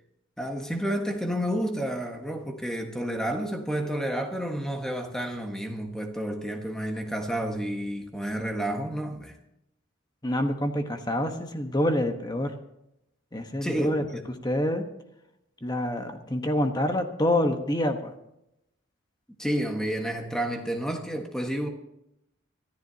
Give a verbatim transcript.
Ah, simplemente es que no me gusta, bro, porque tolerarlo se puede tolerar, pero no se va a estar en lo mismo, pues todo el tiempo, imagínate casados y con ese relajo, no, hombre. No, hombre, compa, y casados es el doble de peor. Es el doble, Sí, porque usted la tiene que aguantarla todos los días, pa. sí, hombre, y en ese trámite, no es que, pues sí,